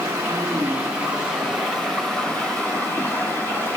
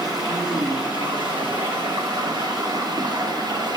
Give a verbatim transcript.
(no speech)